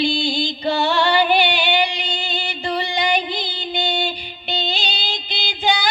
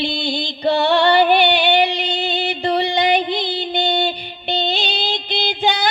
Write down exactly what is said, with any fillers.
कहे